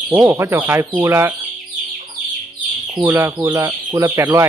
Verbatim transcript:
โอ้เขาจะขายคู่ละคู่ละคู่ละคู่ละแปดร้อย